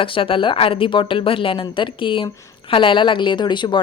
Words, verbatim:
लक्षात आलं अर्धी बॉटल भरल्यानंतर की हलायला लागली आहे थोडीशी बॉटल.